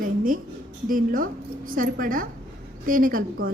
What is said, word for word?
అయింది. దీనిలో సరిపడా తేనె కలుపుకోవాలి.